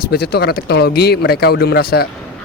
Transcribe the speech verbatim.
Seperti itu karena teknologi mereka udah merasa